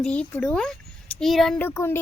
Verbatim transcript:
ఇప్పుడు ఈ రెండు కుండీ